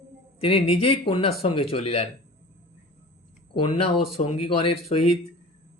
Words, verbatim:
তিনি নিজেই কন্যার সঙ্গে চলিলেন। কন্যা ও সঙ্গীগণের সহিত